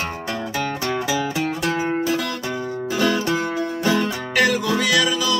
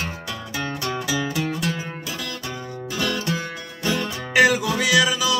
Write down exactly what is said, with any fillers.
El gobierno